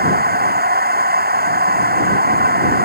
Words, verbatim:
(no speech)